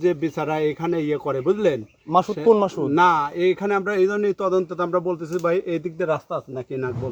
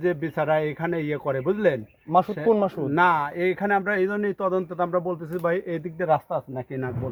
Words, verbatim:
যে বিচারা এখানে ইয়ে করে বুঝলেন মাসুদ কোন মাসুদ না এখানে আমরা এই জন্যই তদন্ত আমরা বলতেছি ভাই এই দিক দিয়ে রাস্তা আছে নাকি না